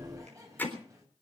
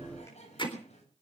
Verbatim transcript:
(no speech)